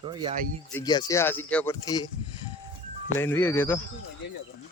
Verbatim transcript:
તો આ ઈ જગ્યા છે, આ જગ્યા પરથી લઈને વી ગયો તો